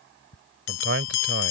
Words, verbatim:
From time to time,